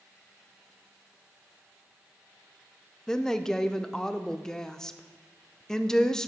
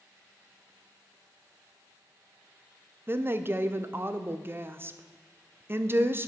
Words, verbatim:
Then they gave an audible gasp. "Induced